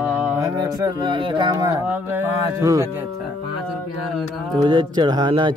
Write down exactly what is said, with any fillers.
चढ़ाना